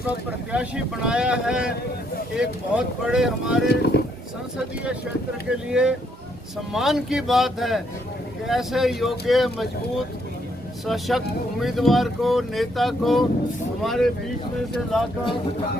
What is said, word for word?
प्रत्याशी बनाया है एक बहुत बड़े हमारे संसदीय क्षेत्र के लिए सम्मान की बात है कि ऐसे योग्य मजबूत सशक्त उम्मीदवार को नेता को हमारे बीच में से लाकर